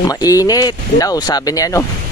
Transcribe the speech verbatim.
Mainit daw, sabi ni ano.